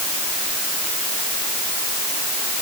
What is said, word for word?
(no speech)